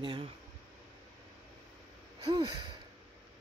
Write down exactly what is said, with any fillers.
now. Whew.